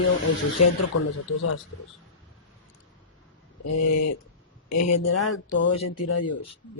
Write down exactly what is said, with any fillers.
en su centro con los otros astros. Eh, en general, todo es sentir a Dios.